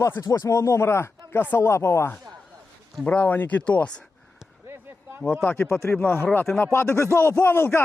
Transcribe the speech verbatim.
двадцять восьмого номера Косолапова. Браво, Нікітос. Отак і потрібно грати. Нападок і знову помилка!